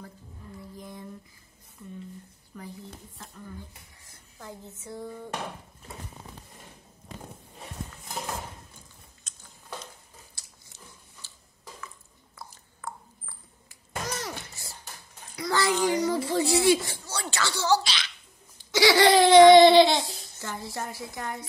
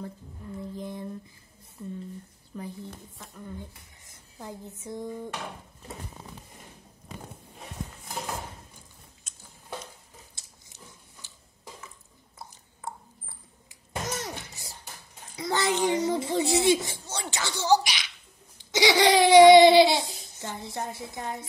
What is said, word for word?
yen mahi sak lagi su mahi mo pojidi wajah oke. Cari cari cari